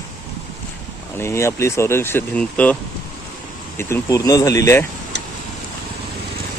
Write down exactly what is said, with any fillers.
आणि ही आपली संरक्षक भिंत इथून पूर्ण झालेली आहे.